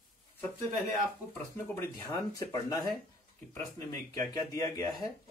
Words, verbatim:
सबसे पहले आपको प्रश्न को बड़े ध्यान से पढ़ना है कि प्रश्न में क्या क्या दिया गया है